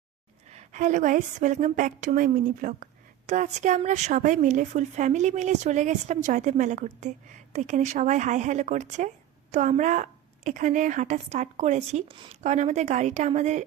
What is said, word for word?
Hello guys, welcome back to my mini blog. তো আজকে আমরা সবাই মিলে ফুল ফ্যামিলি মিলে চলে গেছিলাম জয়দেব মেলা ঘুরতে। তো এখানে সবাই হাই হ্যালো করছে। তো আমরা এখানে হাঁটা স্টার্ট করেছি কারণ আমাদের গাড়িটা আমাদের